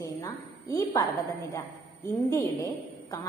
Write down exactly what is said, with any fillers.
ചെയ്യുന്ന ഈ പർവ്വതനിര ഇന്ത്യയുടെ